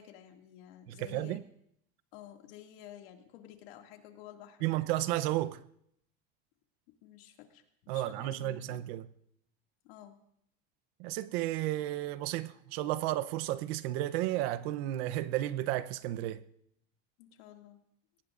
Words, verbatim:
كده يعني الكافيهات زي دي اه زي يعني كوبري كده او حاجه جوه في البحر. منطقه اسمها زووك. مش فاكره، اه مش اللي عامل شبه لسان كده. اه. يا ستي بسيطه، ان شاء الله في اقرب فرصه تيجي اسكندريه تاني هكون الدليل بتاعك في اسكندريه. ان شاء الله.